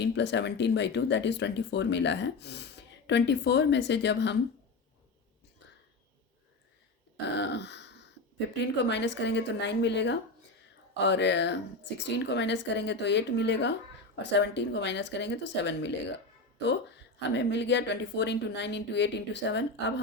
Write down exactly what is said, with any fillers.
Plus seventeen by two that is twenty four मिला है। Twenty four में से जब हम फिफ्टीन को माइनस करेंगे तो नाइन मिलेगा, और सिक्सटीन को माइनस करेंगे तो एट मिलेगा, और सेवनटीन को माइनस करेंगे तो सेवन मिलेगा। तो हमें मिल गया twenty four into nine into eight into seven. अब